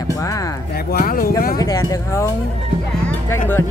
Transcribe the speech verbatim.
Đẹp quá. Đẹp quá luôn. Cho mượn cái đèn được không? Cho anh mượn.